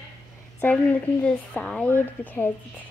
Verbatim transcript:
So I've been looking to the side because it's